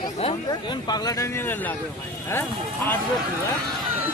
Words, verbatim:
পাগলাটা নিয়ে লাগবে ভাই, হ্যাঁ আসবে।